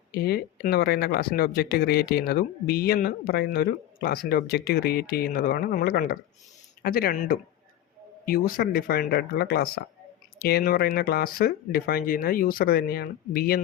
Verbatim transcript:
A എന്ന് പറയുന്ന ക്ലാസ്സിൻ്റെ ഒബ്ജക്റ്റ് ക്രിയേറ്റ് ചെയ്യുന്നതും ബി എന്ന് പറയുന്ന ഒരു ക്ലാസ്സിൻ്റെ ഒബ്ജക്റ്റ് ക്രിയേറ്റ് ചെയ്യുന്നതുമാണ് നമ്മൾ കണ്ടത്. അത് രണ്ടും യൂസർ ഡിഫൈൻഡ് ആയിട്ടുള്ള ക്ലാസ്സാണ്. എ എന്ന് പറയുന്ന ക്ലാസ് ഡിഫൈൻ ചെയ്യുന്നത് യൂസർ തന്നെയാണ്. ബി എന്ന്